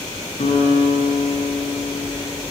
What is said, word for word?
(no speech)